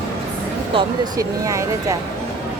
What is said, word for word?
ตอนมันจะชิ้นใหญ่เลยจ้ะ